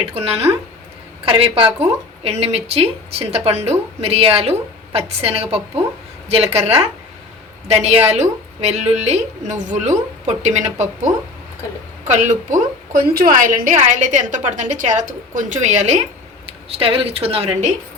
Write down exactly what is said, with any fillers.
పెట్టుకున్నాను. కరివేపాకు, ఎండుమిర్చి, చింతపండు, మిరియాలు, పచ్చిశనగపప్పు, జీలకర్ర, ధనియాలు, వెల్లుల్లి, నువ్వులు, పొట్టిమినపప్పు, కల్లుప్పు, కొంచెం ఆయిల్ అండి. ఆయిల్ అయితే ఎంతో పడుతుంది, చాలా కొంచెం వేయాలి. స్టవ్ వెలిగించుకుందాం రండి.